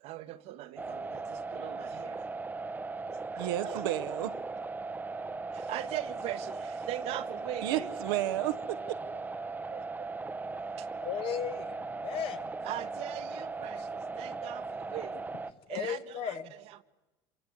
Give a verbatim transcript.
I already done put my makeup on. I just put on my hair. Yes, ma'am. I tell you, Precious, thank God for wigs. Yes, ma'am. Hey, I tell you, Precious, thank God for wigs. And I know I gotta have